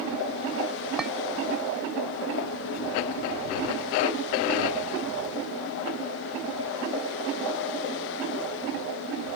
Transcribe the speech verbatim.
(no speech)